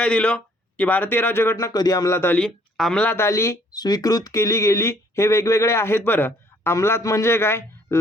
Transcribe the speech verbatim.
काय दिलं की भारतीय राज्यघटना कधी अंमलात आली, अंमलात आली, स्वीकृत केली गेली, हे वेगवेगळे आहेत बरं. अंमलात म्हणजे काय,